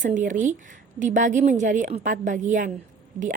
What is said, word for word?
sendiri dibagi menjadi empat bagian. Di